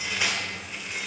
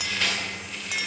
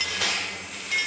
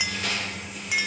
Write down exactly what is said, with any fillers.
(no speech)